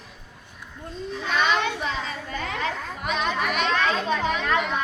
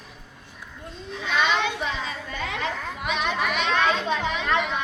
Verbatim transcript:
முன்னாள்